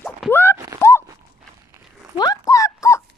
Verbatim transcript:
Quack, quack. Quack, quack, quack.